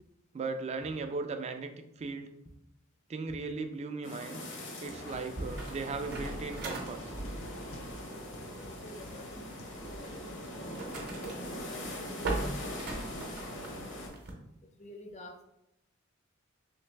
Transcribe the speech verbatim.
But learning about the magnetic field thing really blew my mind. It's like uh, they have a built-in compass. It really does.